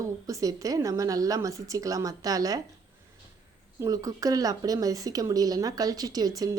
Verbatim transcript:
உப்பு சேர்த்து நம்ம நல்லா மசிச்சுக்கலாம் மத்தால. உங்களுக்கு குக்கரில் அப்படியே மசிக்க முடியலன்னா கல்ச்சட்டி வச்சுருந்து